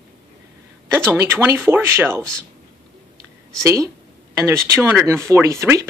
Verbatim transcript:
That's only twenty-four shelves. See? And there's two hundred forty-three